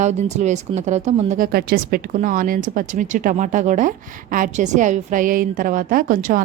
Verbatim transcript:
పులావ్ దినుసులు వేసుకున్న తర్వాత ముందుగా కట్ చేసి పెట్టుకున్న ఆనియన్స్, పచ్చిమిర్చి, టమాటా కూడా యాడ్ చేసి అవి ఫ్రై అయిన తర్వాత కొంచెం